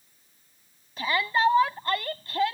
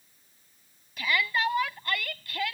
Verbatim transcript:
ten dollars? Are you kidding?